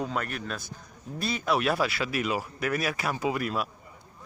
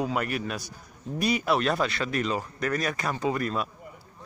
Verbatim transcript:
Oh my goodness. Di... Oh, gli ha fatto sciadello. Deve venire a campo prima.